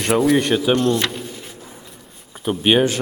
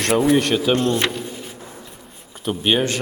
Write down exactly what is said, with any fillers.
Żałuje się temu, kto bierze